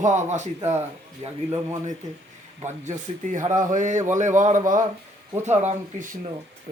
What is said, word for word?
ভাবাসিতা জাগিল মনেতে, বাহ্য স্মৃতি হারা হয়ে বলে বারবার কোথা রামকৃষ্ণ।